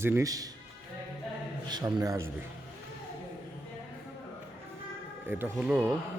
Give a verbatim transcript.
জিনিস সামনে আসবে। এটা হলো